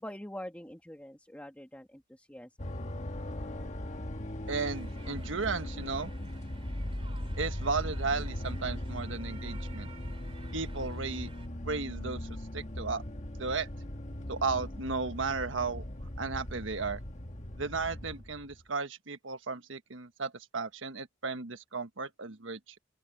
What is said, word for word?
by rewarding endurance rather than enthusiasm. And endurance, you know, is valued highly sometimes more than engagement. People ra- praise those who stick to, uh, to it, to out no matter how unhappy they are. The narrative can discourage people from seeking satisfaction. It frames discomfort as virtue.